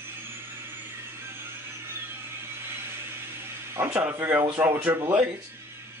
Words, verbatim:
I'm trying to figure out what's wrong with Triple H.